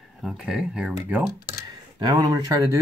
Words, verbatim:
Okay, there we go. Now what I'm going to try to do